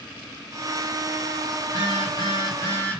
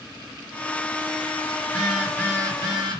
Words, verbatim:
(no speech)